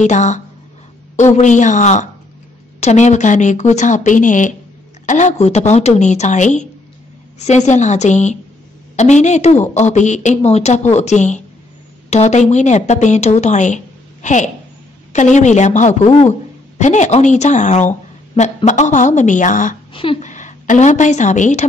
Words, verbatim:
တာဥပရိဟာဓမဲပကံတွေကိုချပေးနဲ့အလောက်ကိုသဘောတူနေကြတယ်ဆင်းဆင်းလာချင်းအမေနဲ့သူ့ကိုအော်ပြီးအိမ်မော်တက်ဖို့အပြင်ဒေါ်သိမ်မွေးနဲ့ပပင်းတိုးသွားတယ်ဟဲ့ကလေးတွေလည်းမဟုတ်ဘူးဘယ်နဲ့အော်နေကြတာတော့မမအော်ပါဘူးမမေယာအလွမ်းပိုက်စားပြီးထ